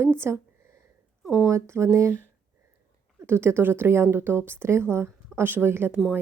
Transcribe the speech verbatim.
сонця. От вони, тут я теж троянду то обстригла, аж вигляд має.